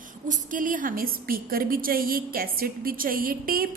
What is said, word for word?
उसके लिए हमें स्पीकर भी चाहिए, कैसेट भी चाहिए, टेप